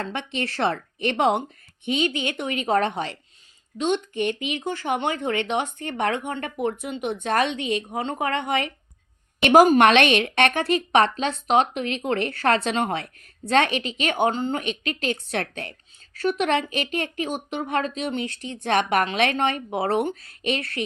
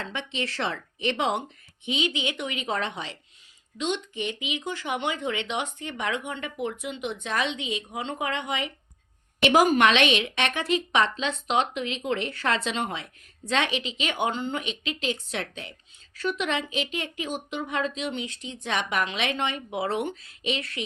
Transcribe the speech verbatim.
বা কেশর এবং ঘি দিয়ে তৈরি করা হয়। দুধকে দীর্ঘ সময় ধরে দশ থেকে বারো ঘন্টা পর্যন্ত জাল দিয়ে ঘন করা হয় এবং মালাইয়ের একাধিক পাতলা স্তর তৈরি করে সাজানো হয়, যা এটিকে অনন্য একটি টেক্সচার দেয়। সুতরাং এটি একটি উত্তর ভারতীয় মিষ্টি, যা বাংলায় নয় বরং এর